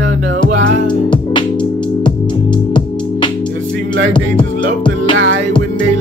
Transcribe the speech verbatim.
don't know why. It seems like they just love the lie when they